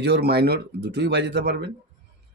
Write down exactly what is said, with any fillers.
Major minor দুটোই বাজাতে পারবেন।